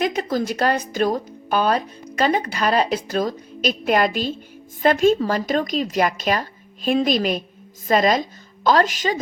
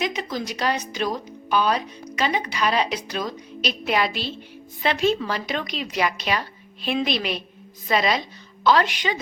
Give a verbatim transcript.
सिद्ध कुंजिका स्त्रोत और कनक धारा स्त्रोत इत्यादि सभी मंत्रों की व्याख्या हिंदी में सरल और शुद्ध